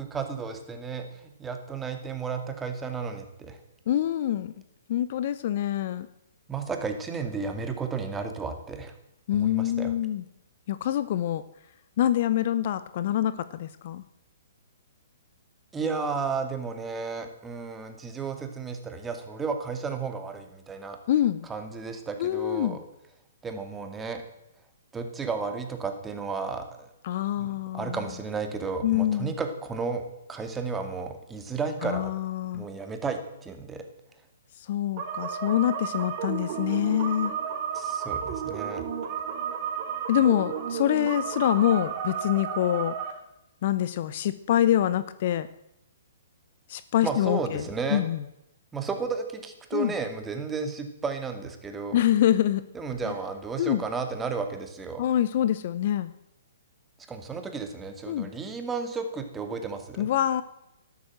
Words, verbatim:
活動してね、やっと内定もらった会社なのにって。うん、本当ですね。まさかいちねんで辞めることになるとはってうー思いましたよ。ん。いや、家族も、なんで辞めるんだとかならなかったですか？いやー、でもね、うん、事情を説明したら、いや、それは会社の方が悪いみたいなうん。感じでしたけうん。ど、でももうね、どっちが悪いとかっていうのはあるかもしああ。れないけど、もうとにうん。かくこの会社にはもう居づらいから、もうああ。辞めたいっていうんで、そうか、そうなってしまったんですね。そうですね。え、でも、それすらも別にこう、なんでしょう、失敗ではなくて、失敗してもオッまあそうでケー。うんうすね。ん。まあそこだけ聞くうん。とね、もう全然失敗なんですけど、でもじゃあまあどうしようかうん。なってなるわけですよ。はい、そうですよね。しかもその時ですね、ちょうどうん。リーマンショックって覚えてます？うわ。